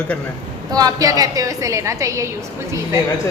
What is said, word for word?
करना है। तो आप क्या कहते हो, इसे लेना चाहिए, यूजफुल चीज है?